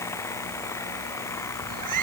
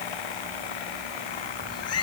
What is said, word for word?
(no speech)